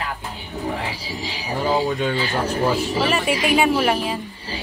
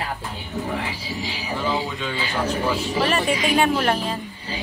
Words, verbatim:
Wala ko dyan yung sax. Wala, titingnan mo lang yan.